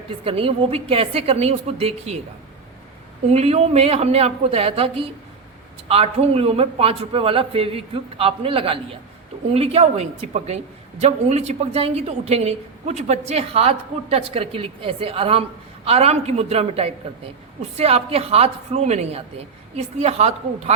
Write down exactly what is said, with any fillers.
Practice करनी है, वो भी कैसे करनी है उसको देखिएगा। उंगलियों में हमने आपको बताया था कि आठों उंगलियों में पाँच रुपये वाला फेविक्विक आपने लगा लिया तो उंगली क्या हो गई, चिपक गई। जब उंगली चिपक जाएंगी तो उठेंगे नहीं। कुछ बच्चे हाथ को टच करके लिख ऐसे आराम आराम की मुद्रा में टाइप करते हैं, उससे आपके हाथ फ्लो में नहीं आते हैं, इसलिए हाथ को उठा